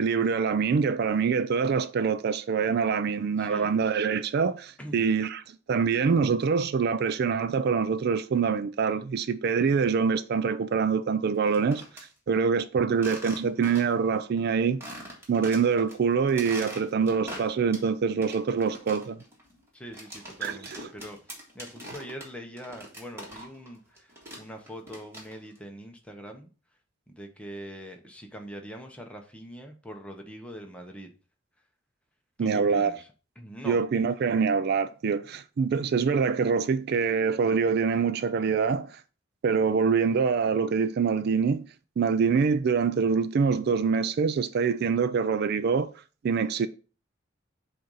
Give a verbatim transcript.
equilibrio a Lamine, que para mí que todas las pelotas se vayan a Lamine, a la banda derecha, y también nosotros, la presión alta para nosotros es fundamental, y si Pedri y De Jong están recuperando tantos balones, yo creo que es porque el defensa tiene a Rafinha ahí mordiendo el culo y apretando los pases, entonces los otros los cortan. Sí, sí, sí, totalmente, pero mira, justo ayer leía, bueno, vi un, una foto, un edit en Instagram, de que si cambiaríamos a Rafinha por Rodrigo del Madrid. Ni hablar. No. Yo opino que ni hablar, tío. Es verdad que, Rofi, que Rodrigo tiene mucha calidad, pero volviendo a lo que dice Maldini, Maldini durante los últimos dos meses está diciendo que Rodrigo inexiste.